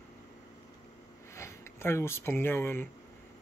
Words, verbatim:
Tak jak już wspomniałem,